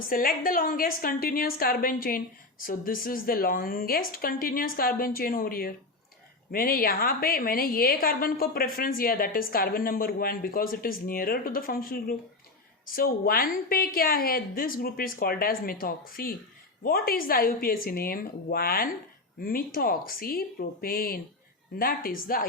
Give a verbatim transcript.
Select the longest continuous carbon chain. So this is the longest continuous carbon chain over here. मैंने यहाँ पे मैंने ये carbon को प्रेफरेंस दिया, that is carbon number one, because it is nearer to the functional group. So one पे क्या है, this group is called as methoxy. What is the I U P A C name? One methoxy propane, that is the